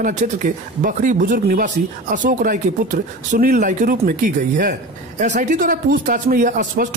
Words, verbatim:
थाना क्षेत्र के बखरी बुजुर्ग निवासी अशोक राय के पुत्र सुनील राय के रूप में की गई है। एसआईटी द्वारा पूछताछ में यह स्पष्ट